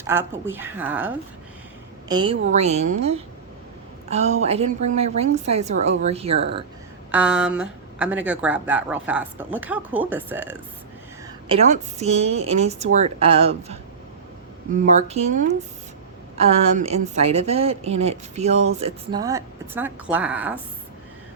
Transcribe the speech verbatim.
Up we have a ring. Oh, I didn't bring my ring sizer over here. Um, I'm gonna go grab that real fast, but look how cool this is. I don't see any sort of markings um, inside of it, and it feels, it's not, it's not glass.